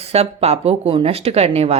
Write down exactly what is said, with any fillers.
सब पापों को नष्ट करने वाला